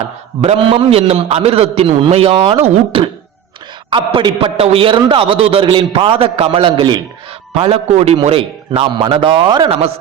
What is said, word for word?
பிரம்மம் என்னும் அமிர்தத்தின் உண்மையான ஊற்று. அப்படிப்பட்ட உயர்ந்த அவதூதர்களின் பாத கமலங்களில் பல கோடி முறை நாம் மனதார நமஸ்காரம்